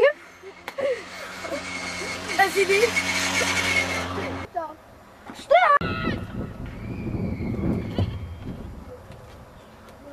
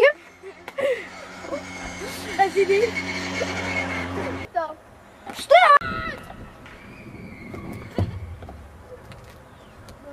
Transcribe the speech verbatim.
Vas-y, vite. Stop. Stop.